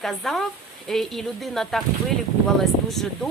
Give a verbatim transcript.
сказав, і людина так вилікувалась дуже добре.